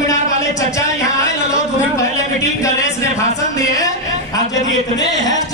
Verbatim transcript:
वाले चचा यहाँ आए ना, लोग तुम्हें पहले मीटिंग करने से भाषण दिए, अब यदि इतने हैं